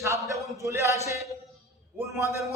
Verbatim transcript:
সাপ যখন চলে আসে উন্মাদের